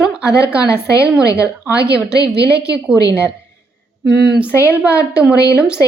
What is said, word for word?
மற்றும் அதற்கான செயல்முறைகள் ஆகியவற்றை விளக்கி கூறினர். செயல்பாட்டு முறையிலும்